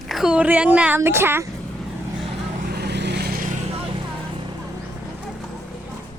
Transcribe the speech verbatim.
ครูเรียงน้ำนะคะ